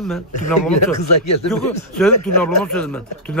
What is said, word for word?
Ben. Tülin ablama söyledim. Kıza geldim. Yok söyledim Tülin ablama söyledim ben. Tülin